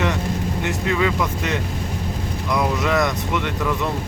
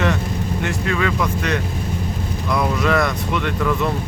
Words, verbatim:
не встиг випасти, а вже сходить разом